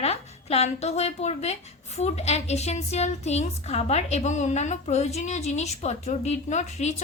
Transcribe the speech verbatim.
ক্লান্ত হয়ে পড়বে। ফুড অ্যান্ড এসেন্সিয়াল থিংস, খাবার এবং অন্যান্য প্রয়োজনীয় জিনিসপত্র ডিড নট রিচ